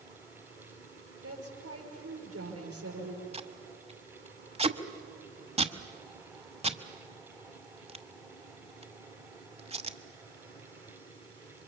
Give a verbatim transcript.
That's quite true, Johnny said.